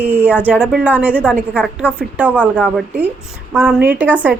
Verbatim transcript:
ఆ జడబిళ్ళ అనేది దానికి కరెక్ట్గా ఫిట్ అవ్వాలి కాబట్టి మనం నీట్గా సెట్